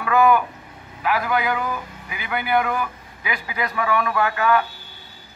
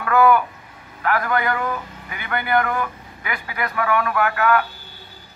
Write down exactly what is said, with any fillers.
हाम्रो दाजुभाइहरू दिदीबहिनीहरू देश विदेशमा रहनुभएका